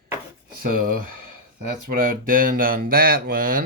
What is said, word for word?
So that's what I've done on that one.